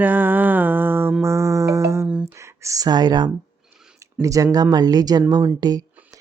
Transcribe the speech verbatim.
రామ సాయిరామ్. నిజంగా మళ్ళీ జన్మ ఉంటే